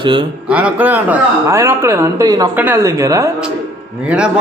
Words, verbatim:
ఆయన ఒక్కడే అంట ఆయన ఒక్కడే అంటే ఈయన ఒక్కడే వెళ్దాం కదా నేనే